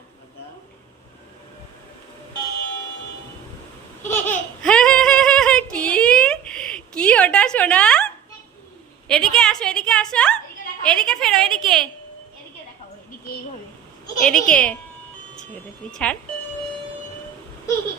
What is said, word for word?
কি কি ওটা সোনা? এদিকে আসো, এদিকে আসো, এদিকে ফেরো, এদিকে এদিকে ছেড়ে দে, ছাড়।